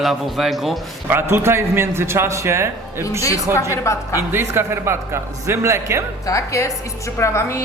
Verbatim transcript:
lawowego. A tutaj w międzyczasie indyjska przychodzi herbatka. Indyjska herbatka z mlekiem. Tak jest i z przyprawami